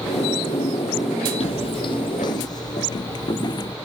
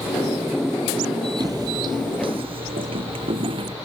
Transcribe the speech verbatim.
(no speech)